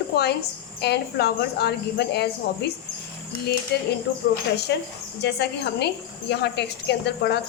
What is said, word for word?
coins and flowers are given as hobbies later into profession। जैसा कि हमने यहाँ टेक्स्ट के अंदर पढ़ा था